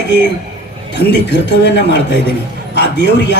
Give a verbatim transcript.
ತಂದೆ ಕರ್ತವ್ಯನ ಮಾಡ್ತಾ ಇದ್ದೀನಿ. ಆ ದೇವ್ರಿಗೆ